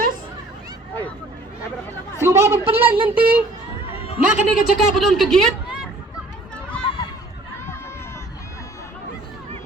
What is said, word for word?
Sumabang panlan nanti. Nakani ka tsaka pa doon kagit.